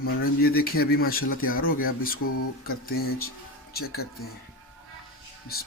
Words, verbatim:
मनोरंजन ये देखिए अभी माशाल्लाह तैयार हो गया। अब इसको करते हैं, चेक करते हैं।